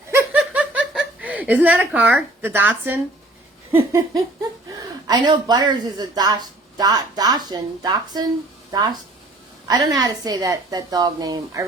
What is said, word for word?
Isn't that a car? The Datsun? I know Butters is a Dash, Dot, Dachshund, Dachshund, Dash. I don't know how to say that that dog name. I